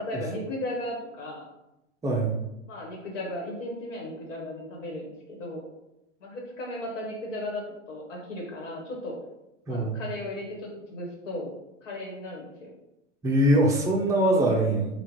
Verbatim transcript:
例えばですね。肉じゃがとか、はい。まあ肉じゃが、いちにちめは肉じゃがで食べるんですけど、まあふつかめまた肉じゃがだと飽きるから、ちょっと、まあはカレーを入れてちょっと潰すとカレーになるんですよ。い。ええ、あ、そんな技あるんや。